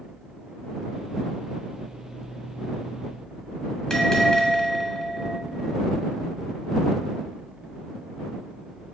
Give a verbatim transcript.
(no speech)